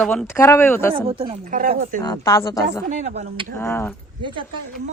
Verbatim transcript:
खराब होत असं खराब होतं ताजा ताजा.